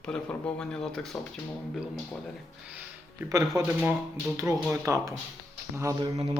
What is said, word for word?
перефарбовані Latex Optimal в білому кольорі. І переходимо до другого етапу. Нагадую, в мене